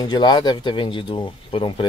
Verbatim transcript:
De lá deve ter vendido por um preço